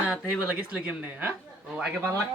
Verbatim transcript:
তাই বলে গেছিল কেমনে? হ্যাঁ, ও আগে ভালো